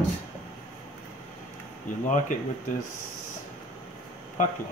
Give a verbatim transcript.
You lock it with this puck lock.